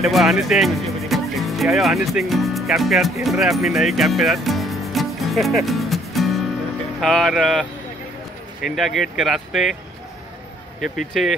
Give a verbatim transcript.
हनी सिंह, ये आयो हनी सिंह कैप के साथ खेल रहा है अपनी नई कैप के साथ। और इंडिया गेट के रास्ते ये पीछे